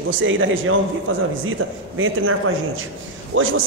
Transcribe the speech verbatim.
Você aí da região, vem fazer uma visita, venha treinar com a gente. Hoje você